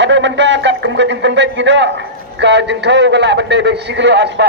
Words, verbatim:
Ada mereka kat kemudian tempat kita ke jengkau kalau benda bersih aspa